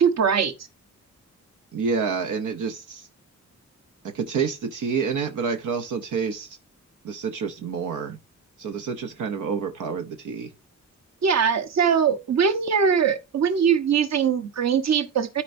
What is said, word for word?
too bright. Yeah, and it just, I could taste the tea in it, but I could also taste the citrus more. So the citrus kind of overpowered the tea. Yeah, so when you're when you're using green tea, because green